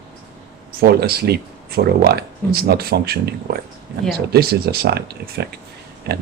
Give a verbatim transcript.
fall asleep for a while. Mm-hmm. It's not functioning well. And yeah. So this is a side effect.